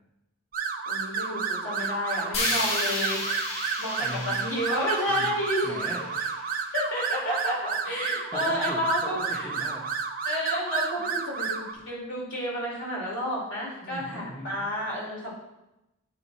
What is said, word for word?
ไม่รู้จำไม่ได้อะไม่มองเลยมองแต่กับตันยูว่าไม่ใช่เออไอ้บ้าก็เออแล้วก็ไม่จะไปดูเกมดูเกมอะไรขนาดนั้นหรอกนะก็ถามตาเออครับ